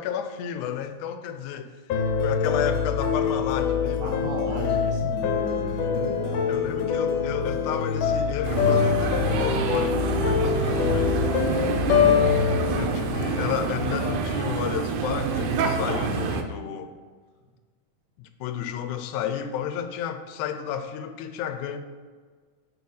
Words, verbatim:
aquela fila, né? Então, quer dizer, foi aquela época da Parmalat, né? Parmalat, isso mesmo. Eu lembro que eu, eu, eu tava nesse... Eu Era, eu tinha o Allianz Parque, do, depois do jogo eu saí, o Paulo já tinha saído da fila porque tinha ganho